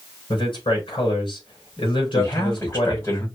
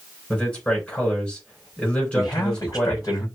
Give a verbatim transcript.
with its bright colors, it lived up to those poetic